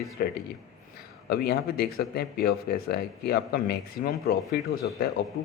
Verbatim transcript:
Strategy. अभी यहाँ पे देख सकते हैं पे ऑफ कैसा है कि आपका मैक्सिमम प्रॉफिट हो सकता है अप टू